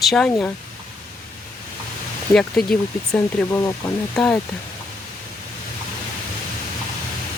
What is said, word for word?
Чання, як тоді в епіцентрі було, пам'ятаєте?